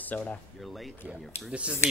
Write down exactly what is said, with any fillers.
Soda. You're late yeah. on your first This is the